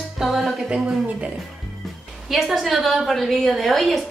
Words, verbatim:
todo lo que tengo en mi teléfono. Y esto ha sido todo por el vídeo de hoy.